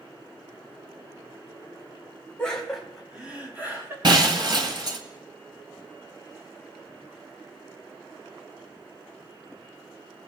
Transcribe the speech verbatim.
(no speech)